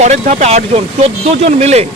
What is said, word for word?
পরের ধাপে আটজন, চোদ্দ জন মিলে